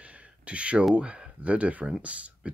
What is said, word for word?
to show the difference between